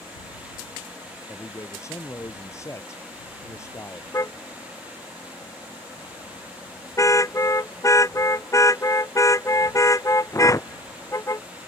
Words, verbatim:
Every day the sun rose and set in the sky.